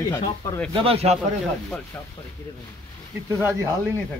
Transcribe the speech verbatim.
छापर छापर कितने साजी हाल ही नहीं